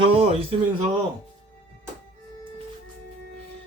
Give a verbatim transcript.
있으면서